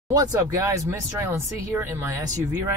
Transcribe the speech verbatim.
What's up guys, Mister Alan C here in my S U V right